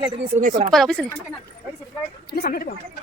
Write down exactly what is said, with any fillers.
super official.